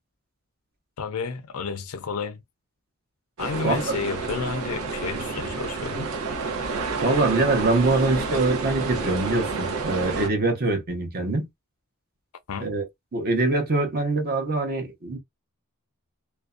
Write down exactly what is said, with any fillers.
Tabii o destek olayım. Hangi Vallahi, mesleği yapıyorsun? Hangi şey üstüne çalışıyordun? vallahi birader ben bu arada işte öğretmenlik yapıyorum biliyorsun. Ee, edebiyat öğretmeniyim kendim. Hı? Ee, bu edebiyat öğretmenliğinde de abi hani